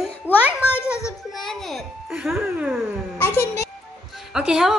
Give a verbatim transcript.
Why Mars has a planet? Uh-huh. I can make... Okay, how